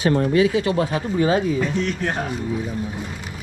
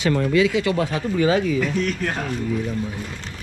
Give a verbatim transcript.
Saya mau biar kita coba satu beli lagi ya. Iya. Gila,